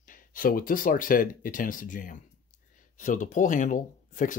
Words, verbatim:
So with this Lark's head, it tends to jam. So the pull handle fixes